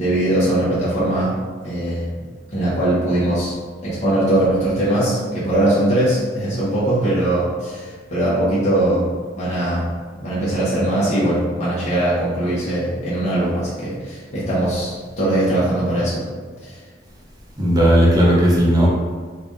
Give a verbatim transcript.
de video sobre una plataforma eh, en la cual pudimos exponer todos nuestros temas, que por ahora son tres, eh, son pocos, pero, pero a poquito van a, van a empezar a ser más y bueno, van a llegar a concluirse en un álbum, así que estamos todos los días trabajando para eso. Dale, claro que sí, ¿no?